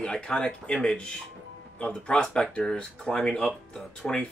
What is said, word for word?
The iconic image of the prospectors climbing up the twenty